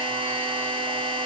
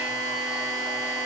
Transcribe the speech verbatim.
(no speech)